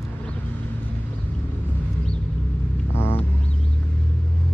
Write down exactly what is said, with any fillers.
(no speech)